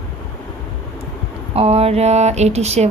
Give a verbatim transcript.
और eighty seven